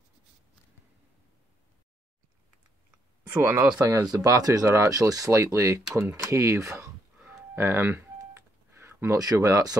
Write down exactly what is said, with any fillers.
So another thing is the batteries are actually slightly concave. Um, I'm not sure whether that's